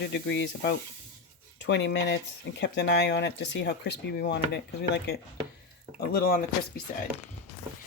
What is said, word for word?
degrees about twenty minutes and kept an eye on it to see how crispy we wanted it, because we like it a little on the crispy side.